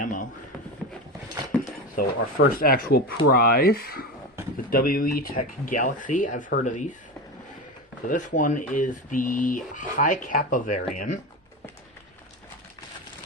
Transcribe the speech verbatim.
ammo. So our first actual prize, the WeTech Galaxy. I've heard of these. So this one is the high kappa variant.